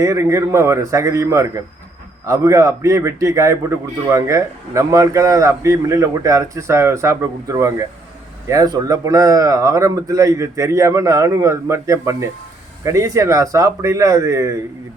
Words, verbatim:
நெருங்கருமா வரும், சகதியமாக இருக்கும். அவங்க அப்படியே வெட்டி காய போட்டு கொடுத்துருவாங்க. நம்ம ஆட்களாக அதை அப்படியே மில்லில் போட்டு அரைச்சி சா சாப்பிட கொடுத்துருவாங்க. ஏன் சொல்லப்போனால் ஆரம்பத்தில் இது தெரியாமல் நானும் அது மாதிரி தான் பண்ணேன். கடைசியாக நான் சாப்பிடையில் அது